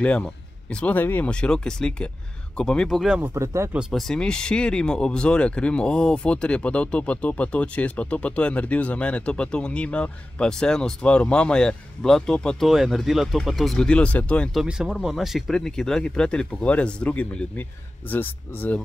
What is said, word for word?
gledamo. In sploh ne vidimo široke slike. Ko pa mi pogledamo v preteklost, pa si mi širimo obzorja, ker vidimo, o, fotor je pa dal to, pa to, pa to čez, pa to, pa to je naredil za mene, to pa to ni imel, pa je vseeno stvaril. Mama je bila to, pa to, je naredila to, pa to, zgodilo se je to in to. Mi se moramo o naših prednikih, dragi prijatelji, pogovarjati z drugimi ljudmi, z, z